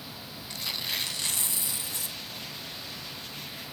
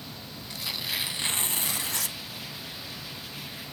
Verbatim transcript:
(no speech)